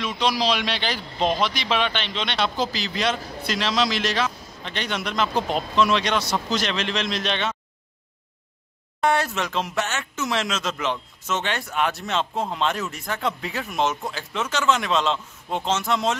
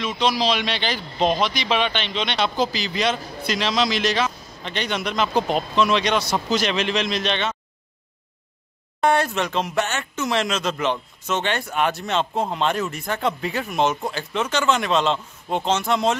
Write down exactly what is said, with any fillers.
लुटन mall में guys बहुत ही बड़ा टाइम जोन है, आपको पीवीआर सिनेमा मिलेगा गाइस। अंदर में आपको पॉपकॉर्न वगैरह सब कुछ अवेलेबल मिल जाएगा। Guys welcome back to my another blog. So guys आज मैं आपको हमारे उड़ीसा का बिगेस्ट मॉल को एक्सप्लोर करवाने वाला हूँ। वो कौन सा मॉल?